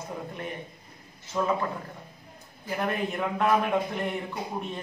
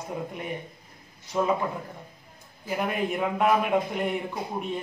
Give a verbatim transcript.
சாஸ்திரத்திலே சொல்லப்பட்டிருக்கிறது. எனவே இரண்டாம் இடத்திலே இருக்கக்கூடிய